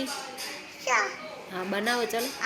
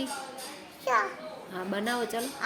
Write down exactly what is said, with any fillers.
હા બનાવો ચાલો.